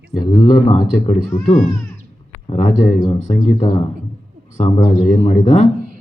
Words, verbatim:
ಎಲ್ಲರನ್ನೂ ಆಚೆ ಕಳಿಸ್ಬಿಟ್ಟು ರಾಜ ಸಂಗೀತ ಸಾಮ್ರಾಜ್ಯ ಏನು ಮಾಡಿದ,